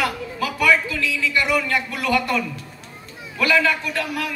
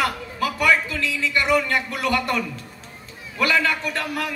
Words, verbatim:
Ma-part ko ni ini karon nga buluhaton. Wala na ako damang